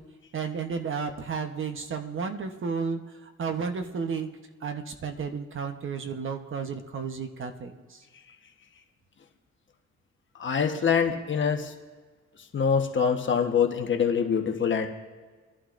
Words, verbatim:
and ended up having some wonderful, uh, wonderfully unexpected encounters with locals in cozy cafes. Iceland in a s- snowstorm sound both incredibly beautiful and